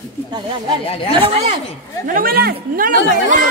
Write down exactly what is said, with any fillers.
Dale, dale, dale. No lo huelas, no lo huelas, no lo huelas.